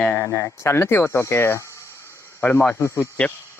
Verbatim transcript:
અને ખ્યાલ નથી હોતો કે હળમાં શું શું ચેક